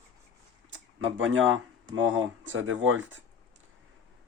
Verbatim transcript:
надбання мого це DeWalt